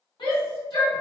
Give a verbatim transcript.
Mister